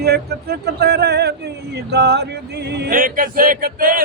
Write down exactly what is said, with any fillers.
ਇੱਕ ਸਿੱਖ ਤੇਰੇ ਦੀਦਾਰ ਦੀ, ਇੱਕ ਸਿੱਖ